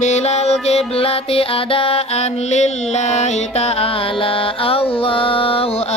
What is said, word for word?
ilal qiblati adaan lillahi ta'ala. Allahu